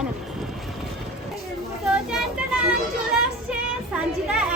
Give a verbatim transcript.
তো চলে আসছে সানজিদা